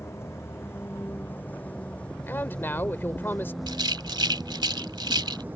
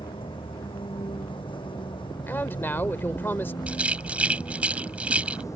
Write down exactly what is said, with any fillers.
And now, if you'll promise...